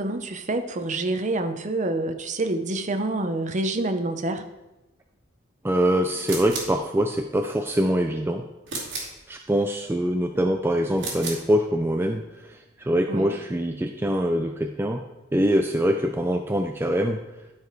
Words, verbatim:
Comment tu fais pour gérer un peu, heu, tu sais, les différents, heu, régimes alimentaires? Heu, c'est vrai que parfois c'est pas forcément évident. Je pense, heu, notamment par exemple à mes proches comme moi-même. C'est vrai que moi Ouais. je suis quelqu'un, heu, de chrétien et heu, c'est vrai que pendant le temps du carême,